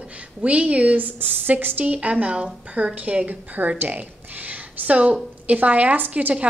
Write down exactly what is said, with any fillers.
We use sixty milliliters per kig per day. So if I ask you to calculate